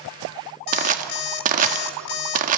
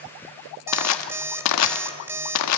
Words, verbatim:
(no speech)